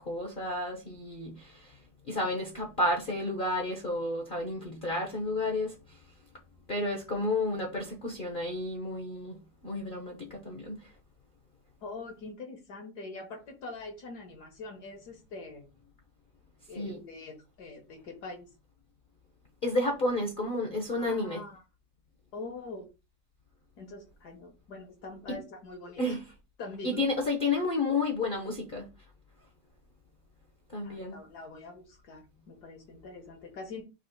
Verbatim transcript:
cosas y, y saben escaparse de lugares o saben infiltrarse en lugares, pero es como una persecución ahí muy, muy dramática también. Oh, qué interesante. Y aparte toda hecha en animación. Es este, eh, Sí, de, eh, ¿de qué país? es de Japón, es como un, es un anime. Ah, oh, entonces, ay no, bueno, está, va a Y, estar muy bonito y también. tiene, o sea, y tiene muy, muy buena música Ay, también. la, la voy a buscar, me pareció interesante. Casi